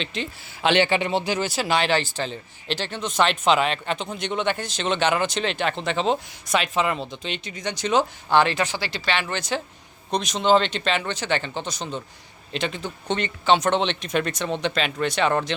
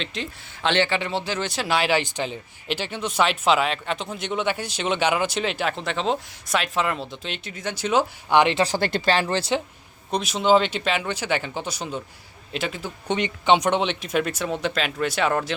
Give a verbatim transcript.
একটি আলিয়া কাটের মধ্যে রয়েছে নায়রা স্টাইলের। এটা কিন্তু সাইড ফাড়া, এতক্ষণ যেগুলো দেখাচ্ছি সেগুলো গারারা ছিল, এটা এখন দেখাবো সাইড ফাড়ার মধ্যে। তো একটি ডিজাইন ছিল, আর এটার সাথে একটি প্যান্ট রয়েছে, খুবই সুন্দরভাবে একটি প্যান্ট রয়েছে, দেখেন কত সুন্দর। এটা কিন্তু খুবই কমফোর্টেবল একটি ফেব্রিক্সের মধ্যে প্যান্ট রয়েছে, আর অরিজিনাল